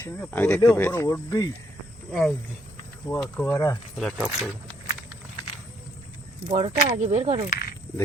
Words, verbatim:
আমি দেখতে পেয়েছি উঠবি এই যে ওয়া কোরা এটা টপ বড়টা আগে বের করো।